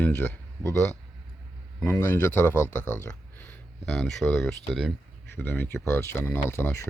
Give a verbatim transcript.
ince. Bu da bunun da ince taraf altta kalacak. Yani şöyle göstereyim. Şu deminki parçanın altına şu